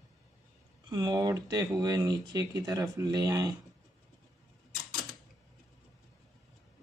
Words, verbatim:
मोड़ते हुए नीचे की तरफ ले आएं।